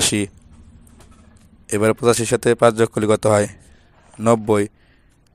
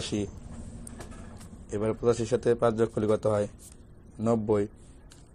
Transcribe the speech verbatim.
পঁচাশি। এবার পঁচাশির সাথে পাঁচ যোগ করলে কত হয়? নব্বই।